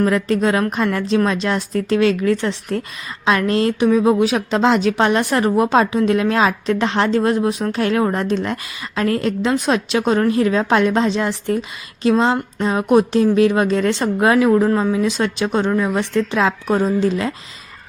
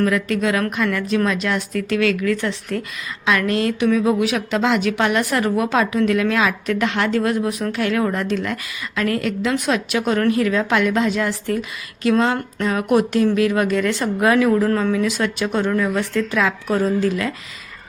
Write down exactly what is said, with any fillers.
रत्ती गरम खाण्यात जी मजा असते ती वेगळीच असते। आणि तुम्ही बघू शकता भाजीपाला सर्व पाठवून दिलं मी, आठ ते दहा दिवस बसून खायला एवढा दिलाय। आणि एकदम स्वच्छ करून हिरव्या पालेभाज्या असतील किंवा कोथिंबीर वगैरे सगळं निवडून मम्मीने स्वच्छ करून व्यवस्थित रॅप करून दिलंय।